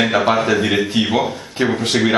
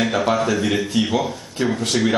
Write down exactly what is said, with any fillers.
da parte del direttivo che proseguirà